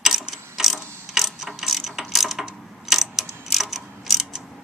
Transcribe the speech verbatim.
(no speech)